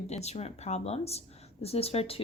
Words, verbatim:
instrument problems. This is for two